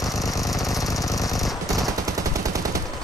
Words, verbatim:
(no speech)